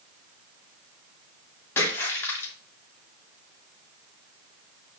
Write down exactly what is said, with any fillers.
(no speech)